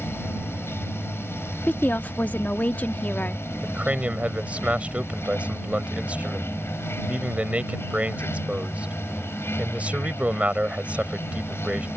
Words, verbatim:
Fridtjof was a Norwegian hero. The cranium had been smashed open by some blunt instrument, leaving the naked brains exposed, and the cerebral matter had suffered deep abrasions.